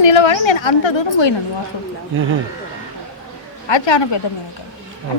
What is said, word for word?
నిలబడి నేను అంత దూరం పోయినాను వాసు. అది చాలా పెద్ద మేనక.